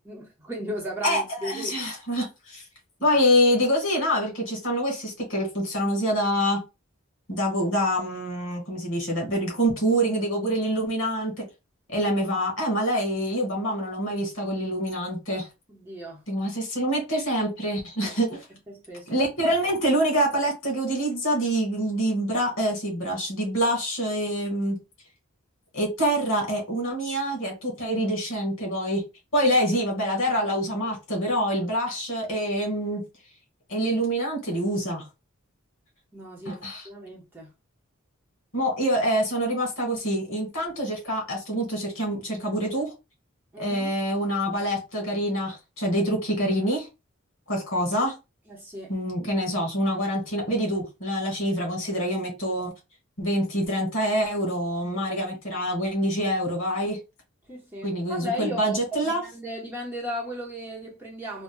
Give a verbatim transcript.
Quindi lo saprai Eh, tu. cioè, poi dico sì, no, perché ci stanno questi stick che funzionano sia da, da, da, mm, come si dice, da- per il contouring, dico pure l'illuminante. E lei mi fa, eh, ma lei, io mamma non l'ho mai vista con l'illuminante. Oddio, Dico, ma se se lo mette sempre. che stai speso? Letteralmente l'unica palette che utilizza di, di bra- eh, sì, brush, di blush e, e terra è una mia che è tutta iridescente poi. Poi lei sì, vabbè, la terra la usa matte, però il blush e, mm, e l'illuminante li usa. No, sì, effettivamente. Mo io eh, sono rimasta così. Intanto cerca, a sto punto cerchiamo- cerca pure tu Mhm. eh, una palette carina, cioè dei trucchi carini, qualcosa. Eh sì, Mm, che ne so, su una quarantina, vedi tu la, la cifra, considera che io metto venti trenta euro, Marica metterà quindici euro, vai. sì, sì. Quindi su Vabbè, quel io budget là. dipende, dipende da quello che, che prendiamo.